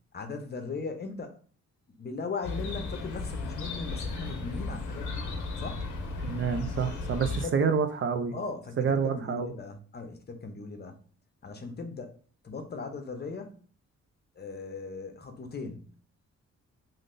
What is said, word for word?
عادات ذريه، انت بلا وعي منك فاكر نفسك مش مدمن، بس احنا مدمنين على الحاجات دي، صح؟ تمام، صح صح، بس الكتاب السجاير كان واضحة أوي، اه السجاير فالكتاب كان واضحة بيقول ايه أوي. بقى؟ آه الكتاب كان بيقول ايه بقى؟ علشان تبدا تبطل عاده ذريه، آه خطوتين.